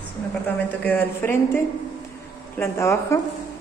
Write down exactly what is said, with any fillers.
Es un apartamento que da al frente, planta baja.